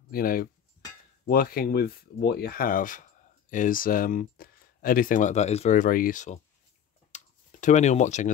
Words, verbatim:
you know, working with what you have is, um, anything like that is very, very useful. To anyone watching